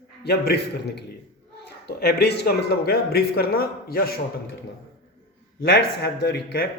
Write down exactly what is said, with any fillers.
या ब्रीफ करने के लिए। तो एब्रिज का मतलब हो गया ब्रीफ करना या शॉर्टन करना। Let's have the recap